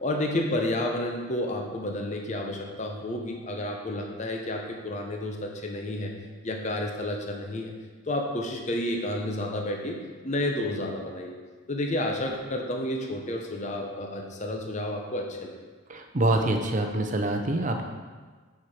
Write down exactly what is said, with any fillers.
और देखिए पर्यावरण को आपको बदलने की आवश्यकता होगी, अगर आपको लगता है कि आपके पुराने दोस्त अच्छे नहीं हैं या कार्यस्थल अच्छा नहीं है, तो आप कोशिश करिए एकांत में ज़्यादा बैठिए, नए दोस्त ज़्यादा बनाइए। तो देखिए आशा करता हूँ ये छोटे और सुझाव अ अ, सरल सुझाव आपको अच्छे लगे। बहुत ही अच्छी आपने सलाह दी। आप